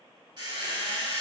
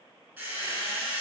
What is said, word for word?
(no speech)